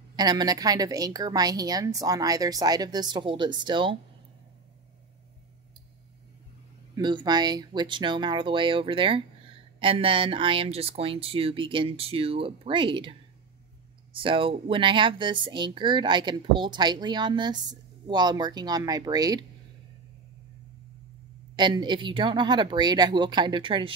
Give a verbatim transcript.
And I'm going to kind of anchor my hands on either side of this to hold it still. Move my witch gnome out of the way over there. And then I am just going to begin to braid. So when I have this anchored, I can pull tightly on this while I'm working on my braid. And if you don't know how to braid, I will kind of try to